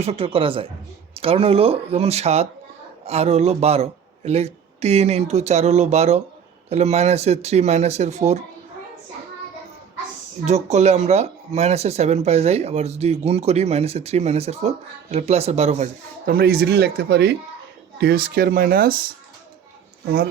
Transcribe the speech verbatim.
Factor করা যায়, কারণ হলো যেমন সাত আর হলো বারো, তাহলে তিন ইন্টু চার হলো বারো, তাহলে মাইনাসের থ্রি মাইনাসের ফোর যোগ করলে আমরা মাইনাসের সেভেন পাই যাই, আবার যদি গুণ করি মাইনাসের থ্রি মাইনাসের ফোর তাহলে প্লাসের বারো পাই যাই। আমরা ইজিলি লিখতে পারি ডি স্কোয়ার মাইনাস আমার